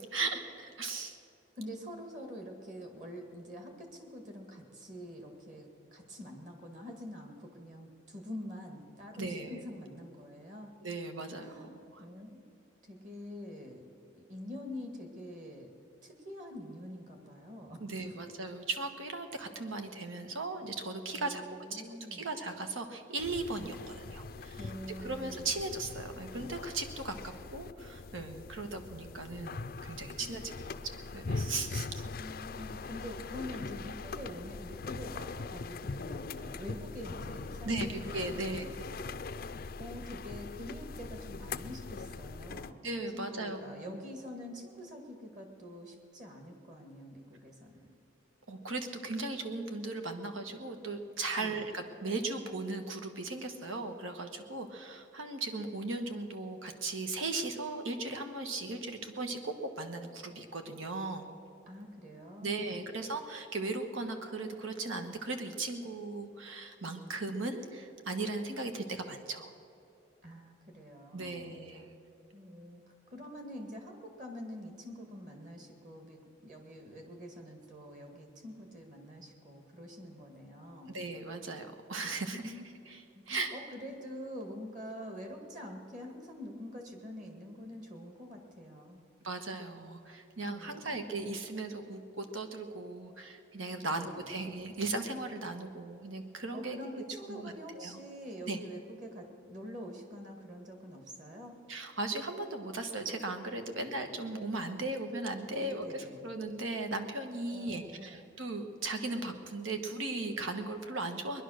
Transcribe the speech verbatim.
근데 서로서로 이렇게 월 인제 학교 친구들은 같이 이렇게 같이 만나거나 하지는 않고 그냥 두 분만 따로 항상 네. 만난 거예요? 네 맞아요. 어 되게 인연이 되게 특이한 인연인가 봐요. 네 맞아요. 중학교 일 학년 때 같은 반이 되면서 이제 저도 키가 작고 친구도 키가 어. 작아서 일이 번이었거든요. 이제 그러면서 오. 친해졌어요. 예 근데 그 집도 가깝고 예 그러다 보니까는 굉장히 친해지게 됐죠. 네. 어 근데 그러면 인제 한국에 오면 미국에 아 미국이란다. 외국에 인제 네 미국에 네. 사시면서 어 되게 공유할 때가 좀 많으시겠어요. 네 맞아요. 친구들이랑. 여기서는 친구 사귀기가 또 쉽지 않을 거 아니에요, 미국에서는. 어 그래도 또 굉장히 좋은 분들을 만나 가지고 또 잘 네. 그러니까 매주 보는 그룹이 생겼어요. 그래 가지고 한 지금 오 년 정도 같이 셋 이서 일 주일에 한 번씩 일 주일에 두 번씩 꼭꼭 만나는 그룹이 있거든요. 아 그래요? 네. 그래서 이렇게 외롭거나 그래도 그렇진 않은데 그래도 이 친구만큼은 아니라는 생각이 들 때가 많죠. 아 그래요? 네. 어 그러면은 인제 한국 가면은 이 친구분 만나시고 미국 여기 외국에서는 또 여기 친구들 만나시고 그러시는 거네요. 네 맞아요. 어 그래도 뭔가 외롭지 않게 항상 누군가 주변에 있는 거는 좋은 것 같아요. 맞아요. 그냥 항상 네. 이렇게 있으면서 웃고 떠들고 그냥 나누고 대 일상생활을 나누고 그냥 그런 어 게 그럼 그 좋은 것 친구분이 같아요. 혹시 여기 네. 외국에 갔 놀러 오시거나 그런 적은 없어요? 아직 한 번도 못 왔어요. 제가 안 그래도 맨날 "좀 오면 안 돼? 오면 안 돼?" 막 계속 네네네. 그러는데 남편이 네. 또 자기는 바쁜데 둘 이 가는 걸 별로 안 좋아한대요.